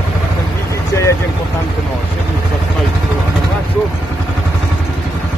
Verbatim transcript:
Widzicie, jedziemy po tamtym osiedlu, co stoi w na macu.